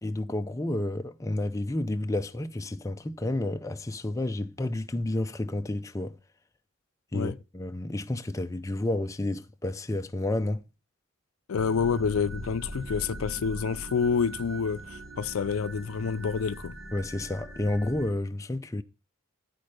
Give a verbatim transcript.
Et donc en gros, euh, on avait vu au début de la soirée que c'était un truc quand même euh, assez sauvage et pas du tout bien fréquenté, tu vois. Et, Ouais. euh, et je pense que tu avais dû voir aussi des trucs passer à ce moment-là, non? Euh, ouais, ouais, bah, j'avais vu plein de trucs, euh, ça passait aux infos et tout. euh, Enfin, ça avait l'air d'être vraiment le bordel, quoi. Ouais, c'est ça. Et en gros, euh, je me souviens que